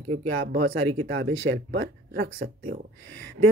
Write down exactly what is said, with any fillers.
क्योंकि आप बहुत सारी किताबें शेल्फ पर रख सकते हो।